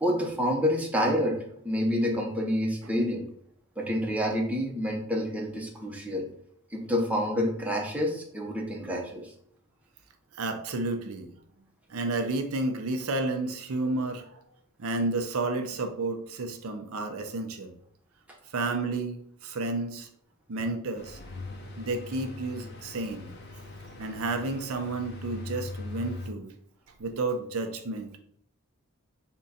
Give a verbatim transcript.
Oh, the founder is tired. Maybe the company is failing. But in reality, mental health is crucial. If the founder crashes, everything crashes. Absolutely. And I rethink resilience, humor, and the solid support system are essential. Family, friends, mentors, they keep you sane. And having someone to just vent to without judgment.